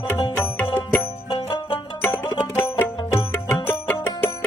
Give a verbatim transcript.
(no speech)